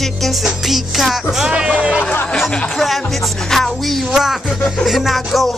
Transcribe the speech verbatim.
chickens and peacocks. Let me grab it's how we rock. And I go